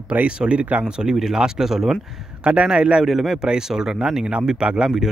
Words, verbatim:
Price சொல்லியிருக்காங்கன்னு சொல்லி video லாஸ்ட்டில் சொல்லுவேன். கட்டாயம் எல்லா வீடியோலுமே ப்ரைஸ் சொல்கிறேன்னா நீங்கள் நம்பி பார்க்கலாம். வீடியோ